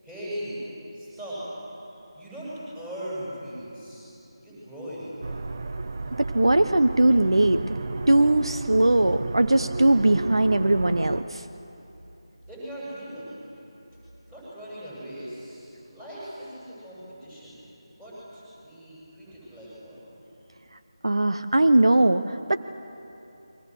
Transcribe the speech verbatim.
Hey, stop. You don't earn dreams, you grow in them. But what if I'm too late, too slow, or just too behind everyone else? Then you're human, not running a race. Life isn't a competition, but we treat it like one. Ah, I know, but